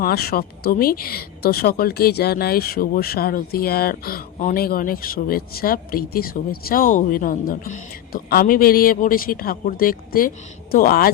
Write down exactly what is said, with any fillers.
মা সপ্তমী। তো সকলকেই জানাই শুভ শারদীয়ার অনেক অনেক শুভেচ্ছা, প্রীতি শুভেচ্ছা ও অভিনন্দন। তো আমি বেরিয়ে পড়েছি ঠাকুর দেখতে। তো আজ